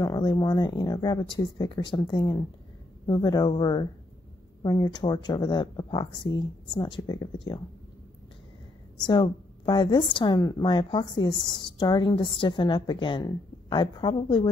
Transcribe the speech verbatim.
don't really want it, you know, grab a toothpick or something and move it over, run your torch over the epoxy. It's not too big of a deal. So by this time, my epoxy is starting to stiffen up again. I probably would